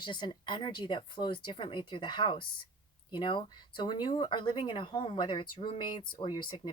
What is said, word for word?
just an energy that flows differently through the house, you know? So when you are living in a home, whether it's roommates or your significant